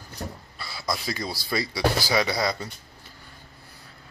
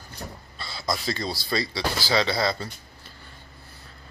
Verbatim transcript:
I think it was fate that this had to happen.